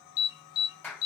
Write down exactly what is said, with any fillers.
(no speech)